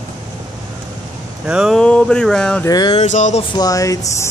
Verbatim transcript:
Nobody around. There's all the flights.